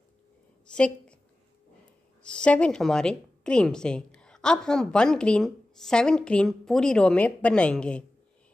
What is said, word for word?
Six seven हमारे cream से। अब हम वन ग्रीन सेवन ग्रीन पूरी रो में बनाएंगे।